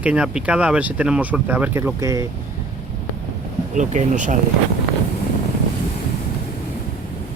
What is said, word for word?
Pequeña picada, a ver si tenemos suerte, a ver qué es lo que lo que nos sale.